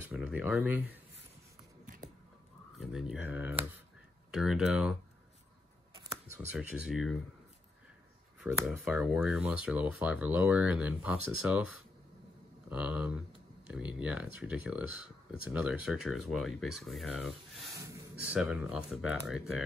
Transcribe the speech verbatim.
of the Army. And then you have Durandal. This one searches you for the Fire Warrior monster level five or lower, and then pops itself. Um, I mean, yeah, it's ridiculous. It's another searcher as well. You basically have seven off the bat right there.